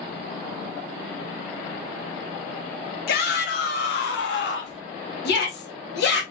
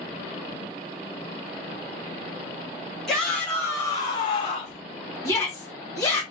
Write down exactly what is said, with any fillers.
Get off! Yes! Yeah!